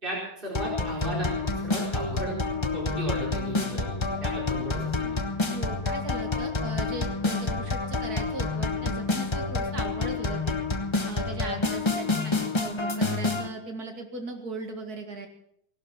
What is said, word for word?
त्यात सर्वात आव्हानात्मक, सर्वात अवघड कोणती वाटत होती तुम्हाला? त्याबद्दल थोडं सांगा. हो, काय झालं होतं अ, जे दगडूशेठचं करायचं होतं आणि त्याचं पण असं थोडंसं अवघडच होतं ते. अ, त्याच्या आतलं जे त्यांनी सांगितलं होतं पत्र्याचं ते मला ते पूर्ण गोल्ड वगैरे करायचं